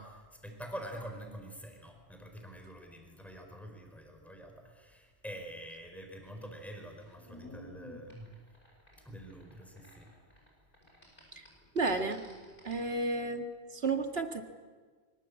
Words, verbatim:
spettacolare con, con il seno, è praticamente tu lo vedi sdraiato così, sdraiato, sdraiata, ed è, è molto bello l'ermafrodita del, del Louvre, sì sì. Bene, eh, sono contenta